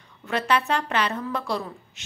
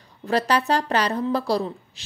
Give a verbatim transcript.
व्रताचा प्रारंभ करून